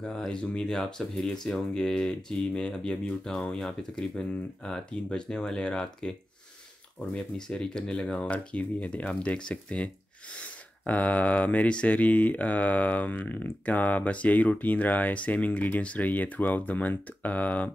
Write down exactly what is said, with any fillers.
Guys उम्मीद है आप सब खैरियत से होंगे जी। मैं अभी अभी उठा हूँ, यहाँ पे तकरीबन तीन बजने वाले हैं रात के और मैं अपनी सहरी करने लगा हूँ। की हुई है आप देख सकते हैं। आ, मेरी सहरी का बस यही रूटीन रहा है, सेम इंग्रेडिएंट्स रही है थ्रू आउट द मंथ।